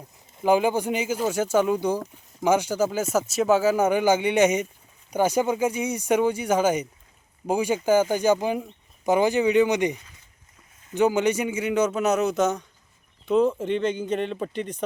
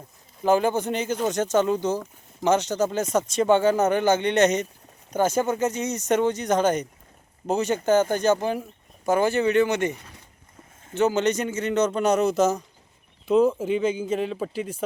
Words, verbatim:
लावल्यापासून एकच वर्षात चालू होतो. महाराष्ट्रात आपल्या सातशे बागा नारळ लागलेले आहेत. तर अशा प्रकारची ही सर्व जी झाडं आहेत बघू शकता. आता जे आपण परवाच्या व्हिडिओमध्ये जो मलेशियन ग्रीन डॉर्फ नारळ होता तो रिबॅगिंग केलेले पट्टी दिसतात.